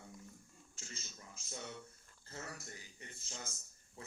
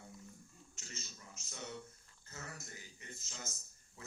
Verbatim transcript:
um, judicial branch. So currently, it's just